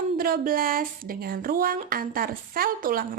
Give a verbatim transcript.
Chondroblas dengan ruang antar sel tulang